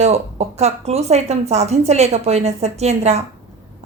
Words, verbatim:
ఒక్క క్లూ సైతం సాధించలేకపోయిన సత్యేంద్ర